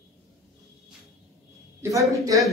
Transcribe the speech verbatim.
If I will tell